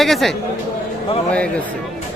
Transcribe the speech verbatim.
হয়ে গেছে হয়ে গেছে